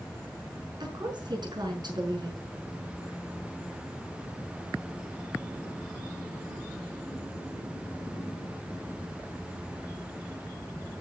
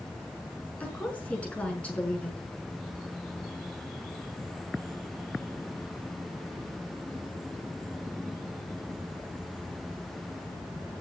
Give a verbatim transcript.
Of course he declined to believe.